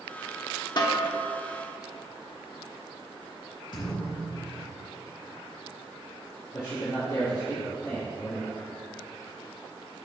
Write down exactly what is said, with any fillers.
But she could not dare to speak or think when